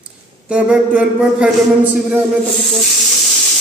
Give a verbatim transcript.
तो अब twelve point five M M CB रे आमे